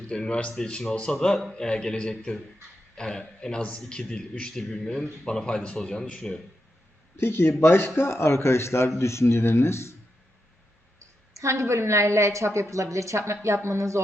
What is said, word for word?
Üniversite için olsa da e, gelecekte e, en az iki dil, üç dil bilmenin bana faydası olacağını düşünüyorum. Peki başka arkadaşlar düşünceleriniz? Hangi bölümlerle çap yapılabilir? Çap yapmanın zor